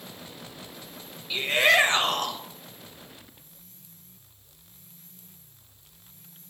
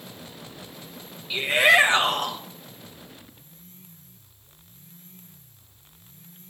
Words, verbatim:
Yeah!